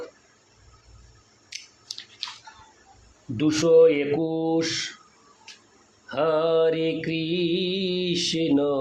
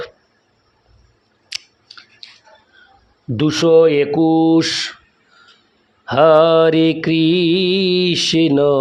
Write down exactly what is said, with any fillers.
দুশো একুশ। হরে কৃষ্ণ।